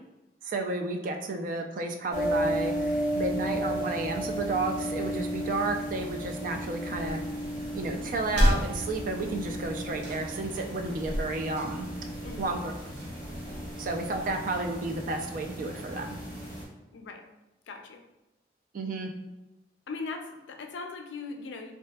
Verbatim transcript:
So we would get to the place probably by midnight or one A M So the dogs, it would just be dark. They would just naturally kind of, you know, chill out and sleep, and we could just go straight there since it wouldn't be a very um, long route. So we thought that probably would be the best way to do it for them. Right. Got you. Mm-hmm. I mean, that's, it sounds like you, you know,